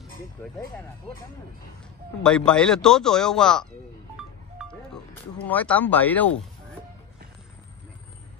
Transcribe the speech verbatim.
bảy bảy là tốt rồi ông ạ. Chứ không nói tám bảy đâu.